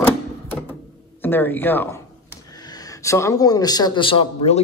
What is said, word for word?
And there you go. So I'm going to set this up really